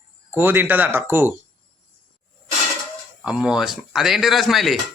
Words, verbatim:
కూ తింటుందట కూ. అమ్మో అదేంటిరా స్మైలీ?